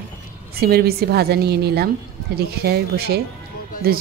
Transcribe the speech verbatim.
সিমের বিচি ভাজা নিয়ে নিলাম রিকশায় বসে।